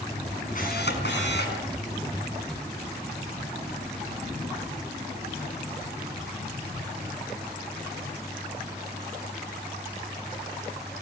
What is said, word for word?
(no speech)